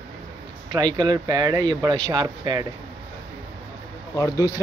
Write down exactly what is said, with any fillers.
Try colour pad है, ये बड़ा शार्प पैड है। और दूसरा